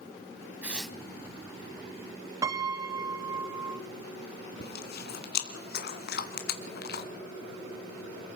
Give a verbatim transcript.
(no speech)